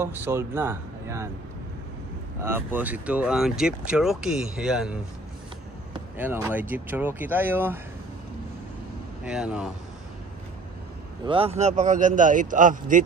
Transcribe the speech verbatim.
Solve na. Ayan. Tapos ito ang Jeep Cherokee. Ayan. Ayan o, may Jeep Cherokee tayo. Ayan o. Diba? Napakaganda. Ito, ah, dito.